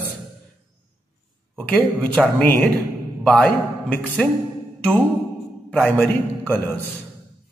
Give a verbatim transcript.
okay, which are made by mixing two primary colors.